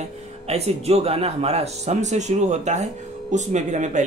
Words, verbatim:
ऐसे जो गाना हमारा सम से शुरू होता है उसमें भी हमें पहले